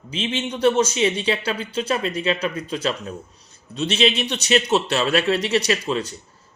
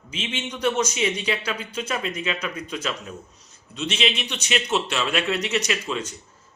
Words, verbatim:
B বিন্দুতে বসিয়ে এদিকে একটা বৃত্তচাপ এদিকে একটা বৃত্তচাপ নেব, দুদিকেই কিন্তু ছেদ করতে হবে। দেখো এদিকে ছেদ করেছে,